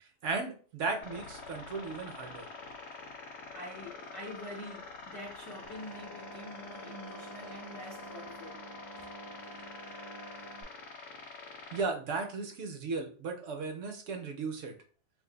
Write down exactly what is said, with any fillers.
and that makes control even harder. I, I worry that shopping may become more emotional and less thoughtful. Yeah, that risk is real, but awareness can reduce it.